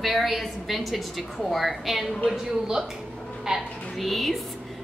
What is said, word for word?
various vintage decor. And would you look at these?